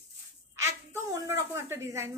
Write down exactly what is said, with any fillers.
একদম অন্যরকম একটা ডিজাইন।